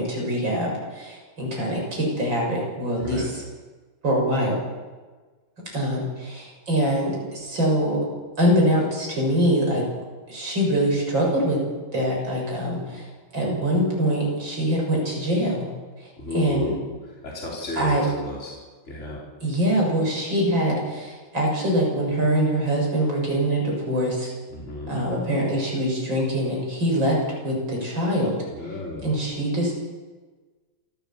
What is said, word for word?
into rehab and kind of kick the habit, well, at least for a while. Um, and so unbeknownst to me, like she really struggled with that. Like um, at one point, she had went to jail, and Ooh, that's how serious I it was. Yeah. yeah, well, she had actually like when her and her husband were getting a divorce. Mhm. Um, apparently, she was drinking, and he left with the child, Mm. and she just